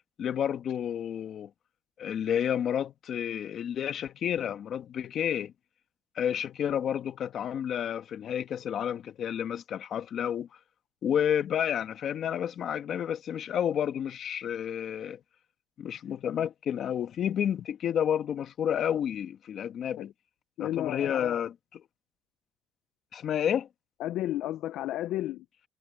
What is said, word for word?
لبرضو اللي هي مرات اللي هي شاكيرا مرات بيكيه. آه، شاكيرا برضو كانت عاملة في نهائي كأس العالم، كانت هي اللي ماسكة الحفلة و... وبقى يعني فاهمني، أنا بسمع أجنبي بس مش قوي برضو، مش آه، مش متمكن أوي. في بنت كده برضو مشهورة قوي في الأجنبي، تعتبر هي، لا، اسمها إيه؟ ادل، قصدك على ادل؟